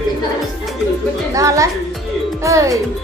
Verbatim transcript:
Đó lấy. Ơi.